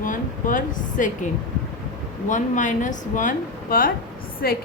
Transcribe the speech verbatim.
One पर second, one minus one पर second.